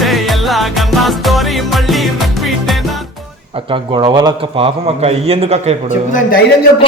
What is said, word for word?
అక్క గొడవలక్క పాపం అక్క ఎందుకు అక్క ఇప్పుడు ధైర్యం చెప్పు